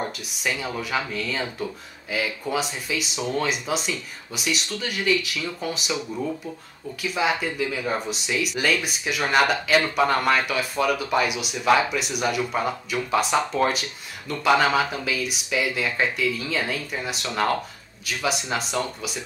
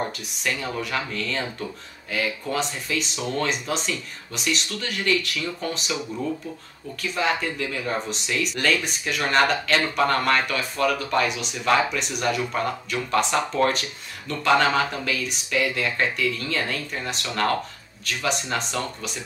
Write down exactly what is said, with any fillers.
sem alojamento, é, com as refeições. Então assim, você estuda direitinho com o seu grupo o que vai atender melhor vocês. Lembre-se que a jornada é no Panamá, então é fora do país, você vai precisar de um, de um passaporte. No Panamá também eles pedem a carteirinha, né, internacional de vacinação, que você